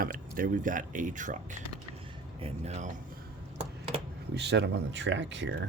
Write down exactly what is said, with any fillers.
it. There we've got a truck. And now we set them on the track here.